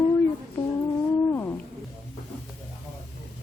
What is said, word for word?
오, 예뻐.